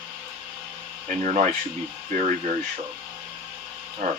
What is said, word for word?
And your knife should be very, very sharp. Alright.